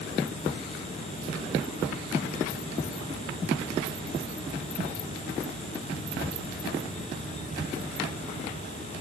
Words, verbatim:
(no speech)